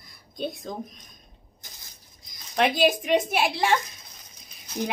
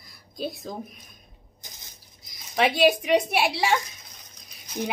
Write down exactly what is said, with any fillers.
Okay, so bagi yang seterusnya adalah